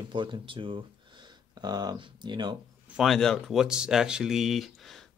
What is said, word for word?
important to uh, you know find out what's actually